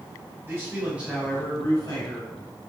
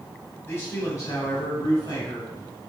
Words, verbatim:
These feelings, however, grew fainter